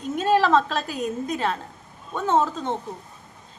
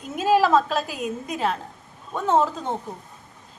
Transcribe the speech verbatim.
ഇങ്ങനെയുള്ള മക്കളൊക്കെ എന്തിനാണ്? ഒന്ന് ഓർത്ത് നോക്കൂ.